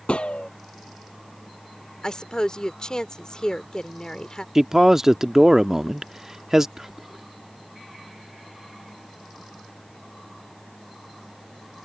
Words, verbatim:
I suppose you have chances here getting married, huh? She paused at the door a moment, has